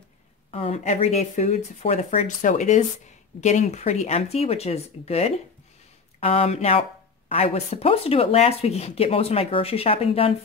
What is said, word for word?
um, everyday foods for the fridge, so it is getting pretty empty, which is good. Um, now, I was supposed to do it last week, get most of my grocery shopping done